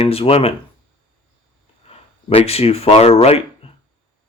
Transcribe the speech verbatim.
women. Makes you far right